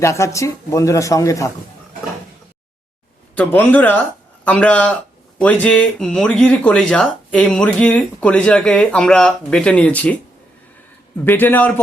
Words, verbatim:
দেখাচ্ছি, বন্ধুরা সঙ্গে থাকো। তো বন্ধুরা আমরা ওই যে মুরগির কলিজা, এই মুরগির কলিজাকে আমরা বেটে নিয়েছি। বেটে নেওয়ার